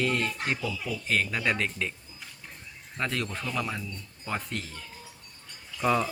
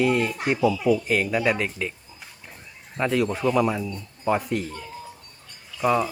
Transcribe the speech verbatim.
ที่ที่ผมปลูกเองตั้งแต่เด็กๆน่าจะอยู่ช่วงประมาณป.สี่ ก็